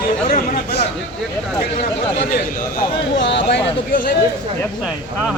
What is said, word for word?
આ ભાઈને તો કયો સાહેબ એક સાહેબ હા